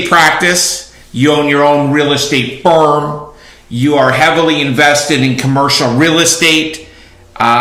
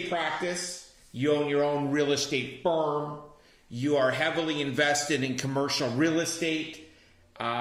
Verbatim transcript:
practice, you own your own real estate firm, you are heavily invested in commercial real estate,